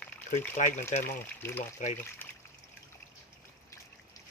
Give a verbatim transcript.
เคยไล่มันแต่มองหรือลองไตร